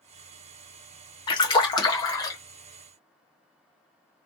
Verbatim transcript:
(no speech)